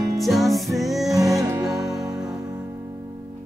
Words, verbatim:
(no speech)